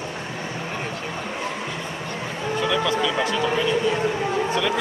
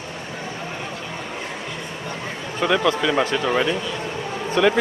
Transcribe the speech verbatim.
So that was pretty much it already. So let me